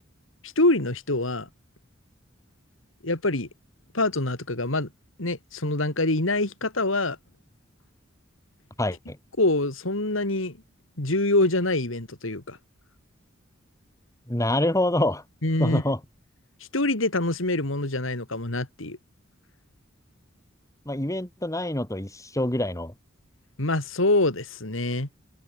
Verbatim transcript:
一人の人は、やっぱりパートナーとかがまだね、その段階でいない方は、はい。結構そんなに重要じゃないイベントというか、なるほど。うん、その、一人で楽しめるものじゃないのかもなっていう。まあ、イベントないのと一緒ぐらいの。まあそうですね。